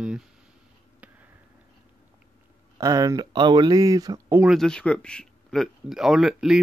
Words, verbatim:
and I will leave all the description. I'll leave